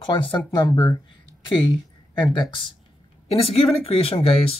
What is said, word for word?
constant number k and x. In this given equation, guys,